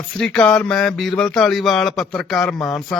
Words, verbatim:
ਸਤਿ ਸ੍ਰੀ ਅਕਾਲ। ਮੈਂ ਬੀਰਬਲ ਢਾਲੀਵਾਲ, ਪੱਤਰਕਾਰ ਮਾਨਸਾ